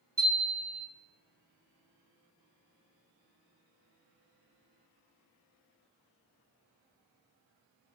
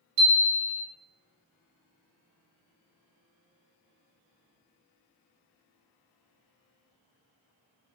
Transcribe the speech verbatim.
(no speech)